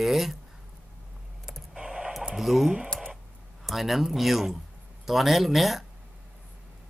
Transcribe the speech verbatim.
blue ហើយនឹង new តោះនេះលោកអ្នក